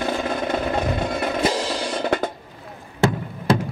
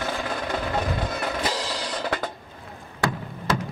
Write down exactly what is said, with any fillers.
(no speech)